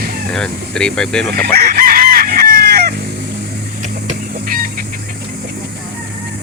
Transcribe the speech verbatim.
Ayan, three five din magkapatid.